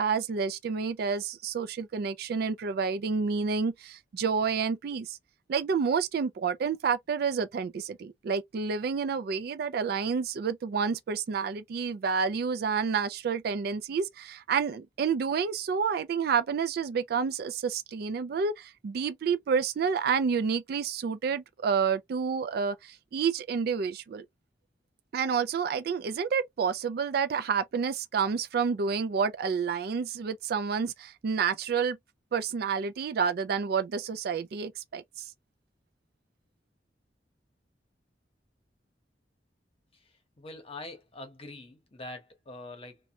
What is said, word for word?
as legitimate as social connection in providing meaning, joy, and peace. Like the most important factor is authenticity, like living in a way that aligns with one's personality, values, and natural tendencies. And in doing so, I think happiness just becomes sustainable, deeply personal, and uniquely suited uh, to uh, each individual. And also, I think, isn't it possible that happiness comes from doing what aligns with someone's natural personality rather than what the society expects? Well, I agree that uh, like